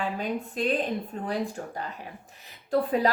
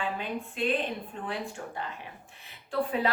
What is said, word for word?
Environment से influenced होता है। तो फिलहाल